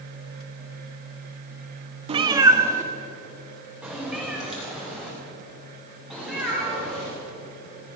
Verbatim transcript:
(no speech)